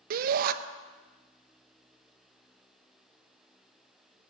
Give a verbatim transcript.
(no speech)